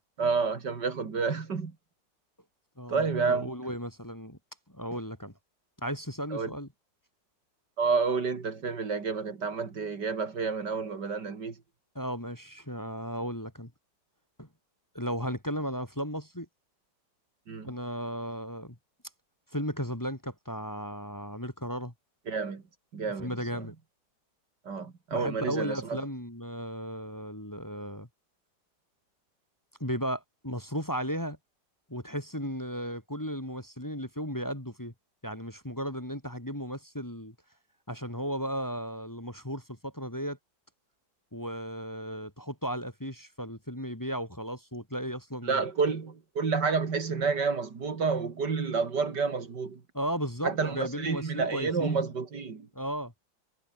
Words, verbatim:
اه عشان بياخد باله. طيب يا آه عم. نقول ايه مثلا؟ اقول لك انا، عايز تسألني اقول سؤال؟ اه قول انت الفيلم اللي عجبك، انت عمال جايبها فيا من اول ما بدأنا الميت. اه ماشي، آه، اقول لك انا. لو هنتكلم على افلام مصري، مم. انا فيلم كازابلانكا بتاع أمير كرارة، جامد جامد الفيلم ده الصراحة. جامد. اه اول ما بحب نزل أوي انا سمعت. الأفلام آه، ال- آه، بيبقى مصروف عليها، وتحس إن كل الممثلين اللي فيهم بيأدوا فيه. يعني مش مجرد إن أنت هتجيب ممثل عشان هو بقى اللي مشهور في الفترة ديت وتحطه على الأفيش فالفيلم يبيع وخلاص، وتلاقي أصلا. لا كل كل حاجة بتحس انها جاية مظبوطة، وكل الادوار جاية مظبوطة. آه حتى بالظبط، وجايبين الممثلين ممثلين منقيينهم كويسين. مظبوطين. آه